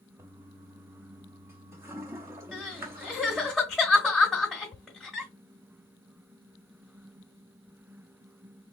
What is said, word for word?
(no speech)